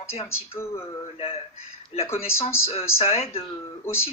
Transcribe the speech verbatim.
un petit peu euh, la, la connaissance, euh, ça aide euh, aussi